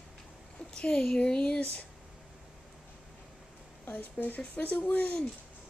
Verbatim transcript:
Okay, here he is. Icebreaker for the win.